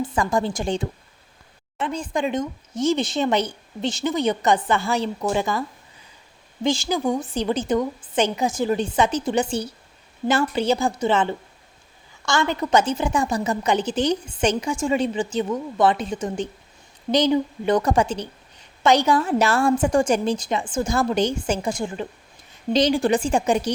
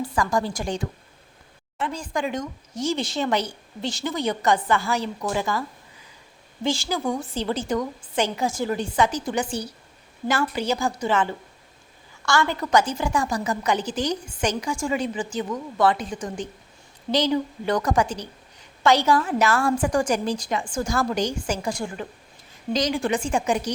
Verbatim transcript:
సంభవించలేదు. పరమేశ్వరుడు ఈ విషయమై విష్ణువు యొక్క సహాయం కోరగా విష్ణువు శివుడితో, శంఖచూడుడి సతి తులసి నా ప్రియభక్తురాలు, ఆమెకు పతివ్రతాభంగం కలిగితే శంఖచూడుడి మృత్యువు వాటిల్లుతుంది. నేను లోకపతిని, పైగా నా అంశతో జన్మించిన సుధాముడే శంఖచూడుడు. నేను తులసి దగ్గరికి